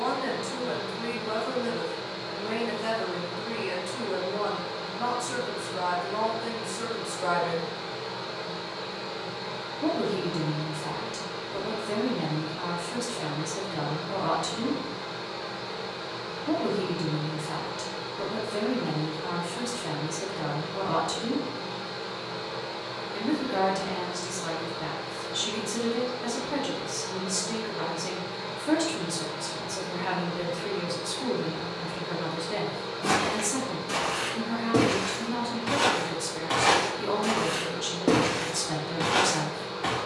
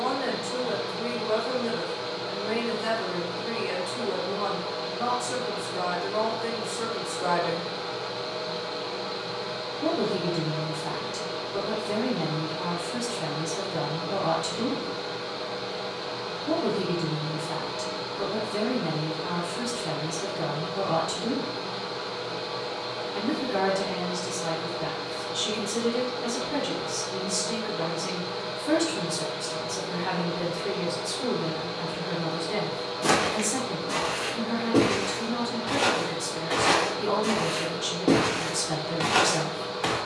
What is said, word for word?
one and two and three, whoever liveth and reigneth ever in three and two and one, not circumscribed, and all things circumscribing. What will he be doing in fact, but what very many of our first families have done or ought to do? What will he be doing in fact, but what very many of our first families have done or ought to do? And with regard to Anne's dislike of Bath, she considered it as a prejudice, a mistake arising first from the circumstance of her having been three years at school there after her mother's death, and secondly, from her having lived not in perfectly good spirits the only winter which she had spent there herself.